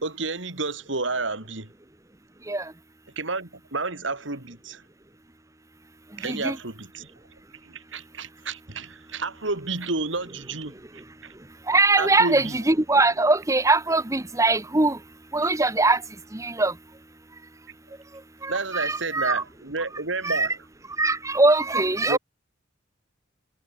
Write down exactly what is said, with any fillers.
Okay, any gospel or R and B? Yeah. Okay, my own my own is Afrobeat. Any Afrobeat. Afrobeat oh, not juju. Eh, we have the Afrobeat. Juju one. Okay, Afrobeat. Like who? wh- Which of the artists do you love? That's what I said now. Re- Rema. Okay.